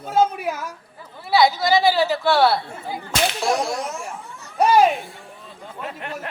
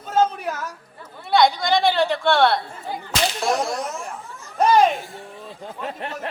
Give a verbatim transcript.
அதுக்கு வர மாதிரி கோவம்